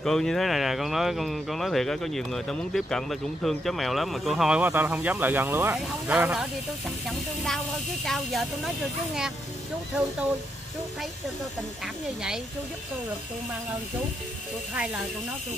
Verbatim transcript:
Cô như thế này nè, con nói con con nói thiệt á, có nhiều người ta muốn tiếp cận ta cũng thương chó mèo lắm mà cô hôi quá ta không dám lại gần luôn á. Không đau nữa đi, tôi chậm chậm thương đau thôi chứ sao giờ tôi nói cho chú nghe, chú thương tôi, chú thấy tôi, tôi tình cảm như vậy, chú giúp tôi được, tôi mang ơn chú, tôi thay lời tôi nói tôi